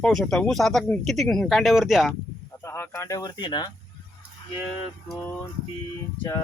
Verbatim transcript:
पाहू शकता ऊस आता किती कांड्यावरती हा आता हा कांड्यावरती ना एक दोन तीन चार